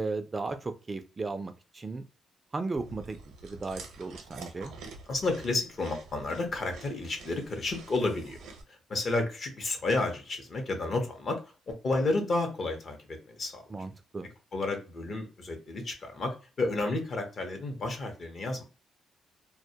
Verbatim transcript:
Eee, daha çok keyifli almak için hangi okuma teknikleri daha etkili olur sence? Aslında klasik romanlarda karakter ilişkileri karışık olabiliyor. Mesela küçük bir soy ağacı çizmek ya da not almak o olayları daha kolay takip etmeni sağlar. Mantıklı. Ek olarak bölüm özetleri çıkarmak ve önemli karakterlerin baş harflerini yazmak